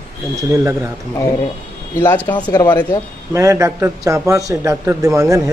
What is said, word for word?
Tension लग रहा था। और इलाज कहाँ से करवा रहे थे आप? मैं डॉक्टर चांपा से, डॉक्टर दिवांगन है।